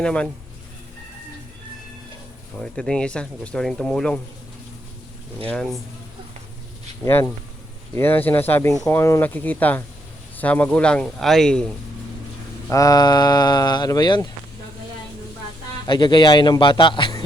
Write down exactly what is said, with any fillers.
naman. Oh, ito din isa, gusto rin tumulong. Yan. Yan. Yan ang sinasabing kung ano nakikita sa magulang ay uh, ano ba 'yon? Gagayahin ng bata. Ay gagayahin ng bata.